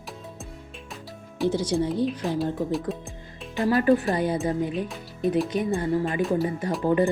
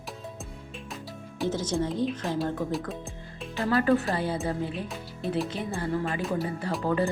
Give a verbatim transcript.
ಈ ಥರ ಚೆನ್ನಾಗಿ ಫ್ರೈ ಮಾಡ್ಕೋಬೇಕು. ಟೊಮ್ಯಾಟೊ ಫ್ರೈ ಆದ ಮೇಲೆ ಇದಕ್ಕೆ ನಾನು ಮಾಡಿಕೊಂಡಂತಹ ಪೌಡರ್